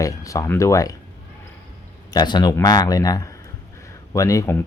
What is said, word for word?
ซ้อมด้วยแต่สนุกมากเลยนะวันนี้ผม